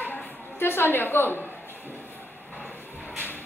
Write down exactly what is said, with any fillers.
Thưa Sonia con.